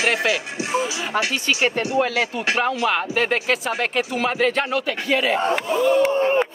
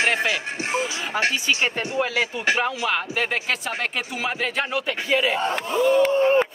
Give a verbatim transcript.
Refe, a ti sí que te duele tu trauma desde que sabes que tu madre ya no te quiere.